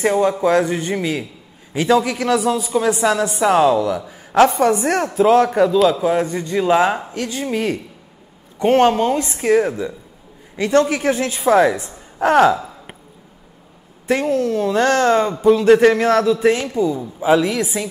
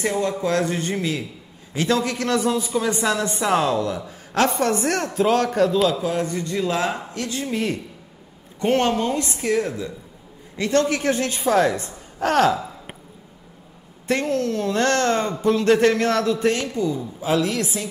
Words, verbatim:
o aquário de Mi. Então o que, que nós vamos começar nessa aula? A fazer a troca do acorde de Lá e de Mi, com a mão esquerda. Então o que, que a gente faz? Ah, tem um, né, por um determinado tempo ali, sem